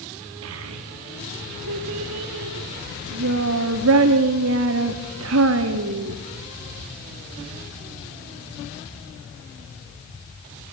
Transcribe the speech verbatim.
You're running out of time.